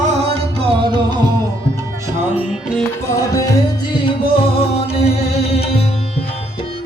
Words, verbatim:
করো শান্তি পাবে জীবনে।